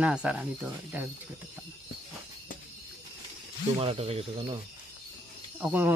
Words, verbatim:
না স্যার আমি তো এটা করতে পারতাম। তোমার টাকা গেছে জানো?